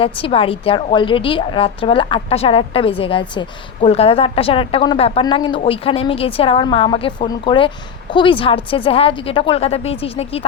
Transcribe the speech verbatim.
যাচ্ছি বাড়িতে। আর অলরেডি রাত্রেবেলা আটটা সাড়ে আটটা বেজে গেছে। কলকাতায় তো আটটা সাড়ে আটটা কোনো ব্যাপার না, কিন্তু ওইখানে আমি গেছি আর আমার মা আমাকে ফোন করে খুবই ঝাড়ছে যে হ্যাঁ তুই কি এটা কলকাতা পেয়েছিস নাকি।